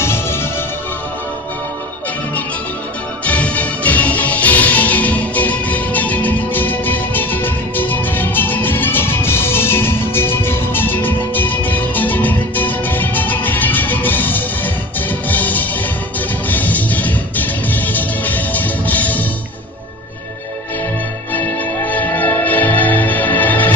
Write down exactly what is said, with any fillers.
(no speech)